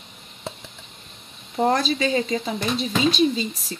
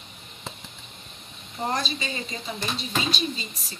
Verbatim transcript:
Pode derreter também de vinte em vinte segundos.